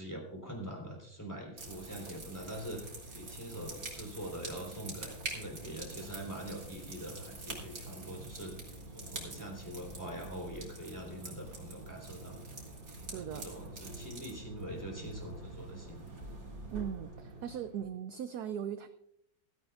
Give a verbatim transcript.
也不困难吧，只是买衣服这样也不难，但是你亲手制作的，然后送给送给别人，其实还蛮有意义的，还是可以传播就是我们象棋文化，然后也可以让你们的朋友感受到，对的，这种就是亲力亲为，就亲手制作的心。嗯，但是你新西兰由于它